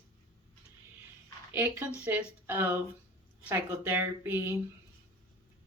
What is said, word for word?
It consists of psychotherapy,